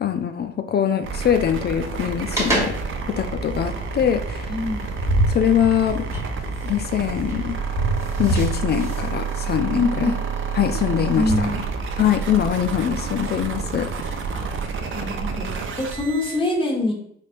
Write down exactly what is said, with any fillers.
あの北欧のスウェーデンという国に住んでいたことがあって、それはにせんにじゅういちねんからさんねんくらい、はい、住んでいました、うん、はい、今は日本に住んでいます。そのスウェーデンに